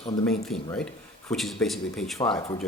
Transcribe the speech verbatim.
on the main theme, right? Which is basically page five. We're